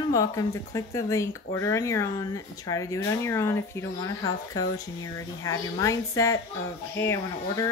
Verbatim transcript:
Welcome to click the link, order on your own, and try to do it on your own if you don't want a health coach and you already have your mindset of, hey, I want to order